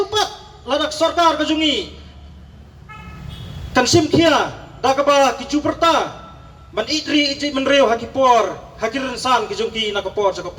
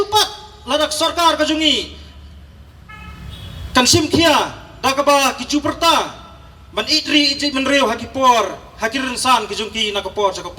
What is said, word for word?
Tupat ladak sarkar kajungi kan simkhia dakaba kijuperta man idri iji menreu hakipor hakirinsan kajungki nakapor sakap